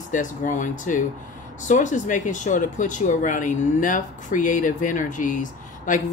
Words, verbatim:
that's growing too. Source is making sure to put you around enough creative energies, like